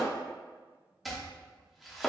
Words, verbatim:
(no speech)